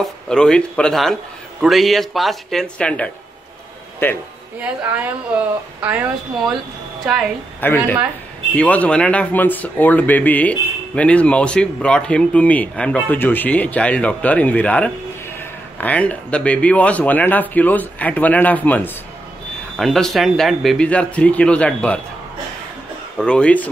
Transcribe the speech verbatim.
Rohit Pradhan. Today he has passed tenth standard. Tell. Yes, I am. Uh, I am a small child. I will tell. My he was one and a half months old baby when his Mausi brought him to me. I am Doctor Joshi, child doctor in Virar, and the baby was one and a half kilos at one and a half months. Understand that babies are three kilos at birth. Rohit's